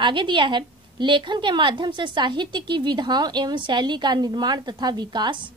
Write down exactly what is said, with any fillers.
आगे दिया है लेखन के माध्यम से साहित्य की विधाओं एवं शैली का निर्माण तथा विकास